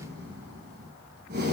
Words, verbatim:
(no speech)